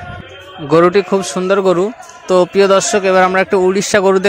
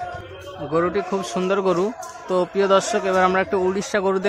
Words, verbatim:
গরুটি খুব সুন্দর গরু। তো প্রিয় দর্শক, এবার আমরা একটা উড়িষ্যা গরু